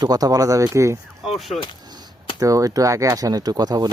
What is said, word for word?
একটু কথা বলা যাবে কি? অবশ্যই। তো একটু আগে আসেন, একটু কথা বলে।